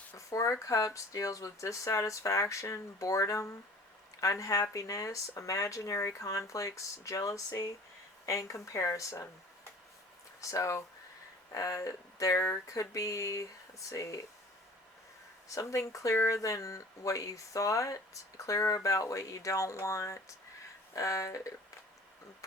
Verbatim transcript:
The Four of Cups deals with dissatisfaction, boredom, unhappiness, imaginary conflicts, jealousy, and comparison. So, uh, there could be, let's see, something clearer than what you thought, clearer about what you don't want, uh,